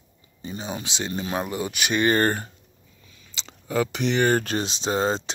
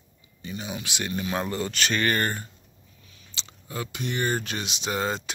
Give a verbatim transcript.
You know, I'm sitting in my little chair up here, just uh,